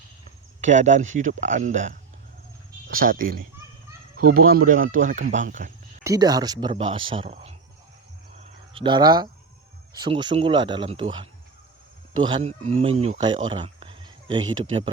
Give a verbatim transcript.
keadaan hidup Anda saat ini. Hubunganmu dengan Tuhan kembangkan. Tidak harus berbahasa roh. Saudara, sungguh-sungguhlah dalam Tuhan. Tuhan menyukai orang yang hidupnya